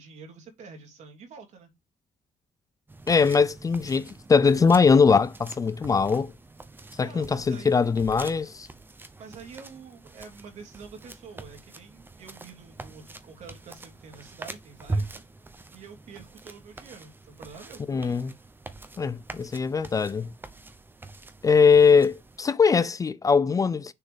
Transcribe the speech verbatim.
dinheiro, você perde sangue e volta, né? É, mas tem gente que tá desmaiando lá, que passa muito mal. Será que não tá sendo tirado demais? Mas aí é, o, é uma decisão da pessoa, é que nem eu vi no, no outro, qualquer outro cassino que tem na cidade, tem vários, e eu perco todo o meu dinheiro. Então, por nada, eu... Hum, é, isso aí é verdade. É, você conhece alguma